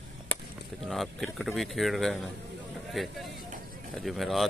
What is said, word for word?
ਤੇ ਜਨਾਬ ਕ੍ਰਿਕਟ ਵੀ ਖੇਡ ਰਹੇ ਨੇ। ਓਕੇ ਜੁਮੇਰਾਤ